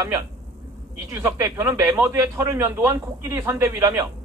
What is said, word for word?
반면 이준석 대표는 매머드의 털을 면도한 코끼리 선대위라며